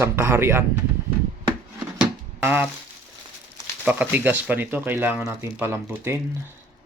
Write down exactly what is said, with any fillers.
isang kaharian. At pakatigas pa nito, kailangan natin palambutin.